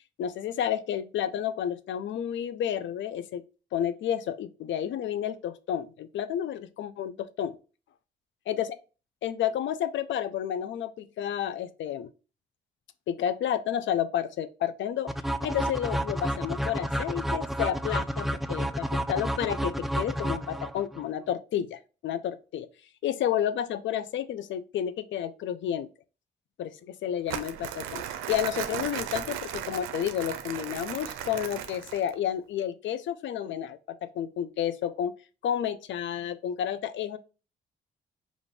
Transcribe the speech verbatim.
No sé si sabes que el plátano cuando está muy verde, eh, se pone tieso y de ahí es donde viene el tostón. El plátano verde es como un tostón. Entonces, entonces, ¿cómo se prepara? Por lo menos uno pica, este, pica el plátano, o sea, lo par- se parte en dos, entonces lo, lo pasamos por aceite, se aplasta, porque hay que aplastarlo para que te quede como un patacón, como una tortilla, una tortilla. Y se vuelve a pasar por aceite, entonces tiene que quedar crujiente. Por eso que se le llama el patacón. Y a nosotros nos encanta porque, como te digo, lo combinamos con lo que sea. Y, a- y el queso, fenomenal. Patacón con queso, con, con mechada, con carota. Es